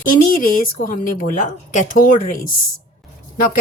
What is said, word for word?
इन्हीं रेज को हमने बोला कैथोड रेज।